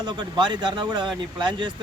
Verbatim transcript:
ఒకటి భారీ ధర్నా కూడా ప్లాన్ చేస్తూ